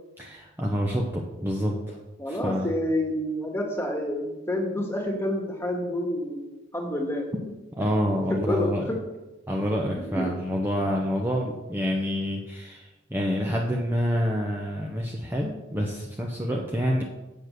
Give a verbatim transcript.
انا رفضته بالظبط. ف خلاص يعني ما جت ساعة فاهم، دوس اخر كام امتحان دول، الحمد لله. اه والله على رأيك. اتكلوا. على رأيك فعلا. الموضوع الموضوع يعني يعني لحد ما ماشي الحال، بس في نفس الوقت يعني